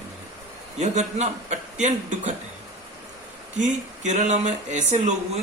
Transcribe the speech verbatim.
यह घटना अत्यंत दुखद है कि केरला में ऐसे लोग हुए